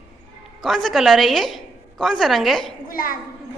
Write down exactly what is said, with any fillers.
कौन सा कलर है ये? कौन सा रंग है? गुलाबी।